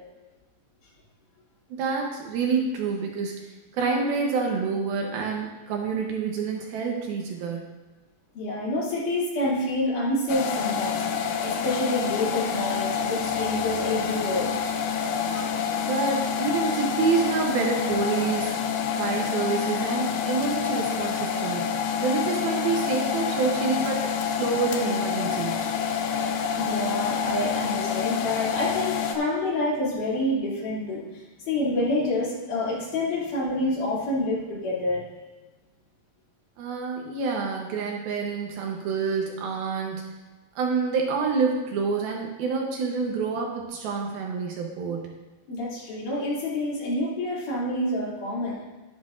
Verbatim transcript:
That's really true because crime rates are lower and community vigilance helps each other. Yeah, you know, cities can feel unsafe sometimes, especially late at night with strangers everywhere. But even cities have better police, fire services, and emergency response systems. Villages might be safer socially but slower in emergencies. Yeah, I understand, but I think family life is very different too. See, in villages, uh, extended families often live together. Uh, yeah, grandparents, uncles, aunts, um, they all live close, and you know, children grow up with strong family support. That's true. You know, in cities, uh, nuclear families are common.